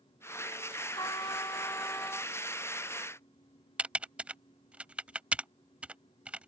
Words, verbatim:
(no speech)